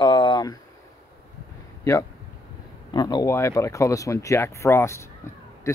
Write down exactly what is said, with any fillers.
Um, yep. I don't know why, but I call this one Jack Frost.